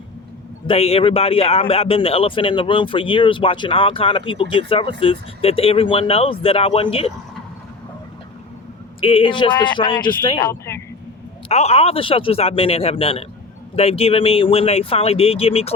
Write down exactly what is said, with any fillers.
They, everybody, I'm, I've been the elephant in the room for years, watching all kind of people get services that everyone knows that I wasn't getting. It, it's just the strangest thing. All, all the shelters I've been in have done it. They've given me, when they finally did give me